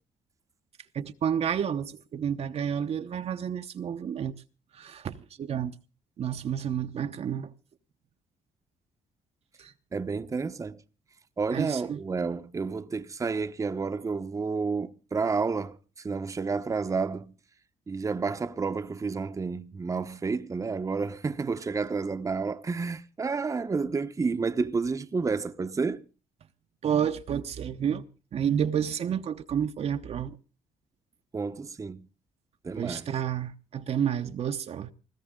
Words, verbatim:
É tipo uma gaiola. Você fica dentro da gaiola e ele vai fazendo esse movimento, girando. Nossa, mas é muito bacana. É bem interessante. É Olha, sim. Well, eu vou ter que sair aqui agora que eu vou para aula, senão eu vou chegar atrasado. E já basta a prova que eu fiz ontem mal feita, né? Agora eu vou chegar atrasado da aula. Ah, mas eu tenho que ir. Mas depois a gente conversa, pode ser? Pode, pode ser, viu? Aí depois você me conta como foi a prova. Conto sim. Até Pois mais. tá. Até mais. Boa sorte.